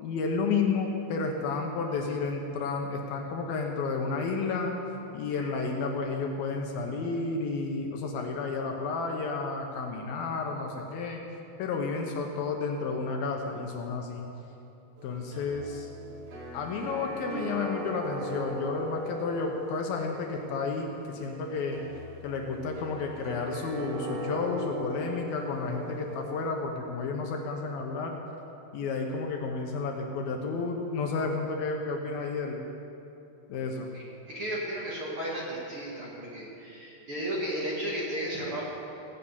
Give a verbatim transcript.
Y es lo mismo, pero estaban, por decir, entran, están como que dentro de una isla y en la isla pues ellos pueden salir y, o sea, salir ahí a la playa, caminar, no sé qué, pero viven so- todos dentro de una casa y son así. Entonces, a mí no es que me llame mucho la atención, yo más que todo, yo, toda esa gente que está ahí, que siento que, que les gusta es como que crear su, su show, su polémica con la gente que está afuera, porque como ellos no se alcanzan a hablar, y de ahí como que comienzan las discordias. Tú, no sé de pronto qué, qué opinas ahí del- de eso. Es que yo opino que son vainas distintas, porque yo digo que el hecho de que estés encerrado